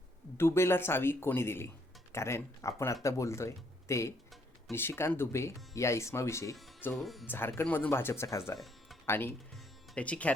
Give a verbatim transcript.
दुबेला चावी कोणी दिली? कारण आपण आत्ता बोलतो आहे ते निशिकांत दुबे या इसमाविषयी, जो झारखंडमधून भाजपचा खासदार आहे आणि त्याची ख्याती